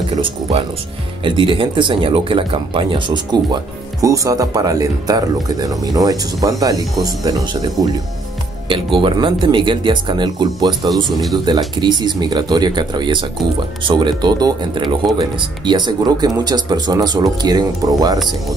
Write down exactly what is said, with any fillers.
que los cubanos. El dirigente señaló que la campaña SOS Cuba fue usada para alentar lo que denominó hechos vandálicos del once de julio. El gobernante Miguel Díaz-Canel culpó a Estados Unidos de la crisis migratoria que atraviesa Cuba, sobre todo entre los jóvenes, y aseguró que muchas personas solo quieren probarse en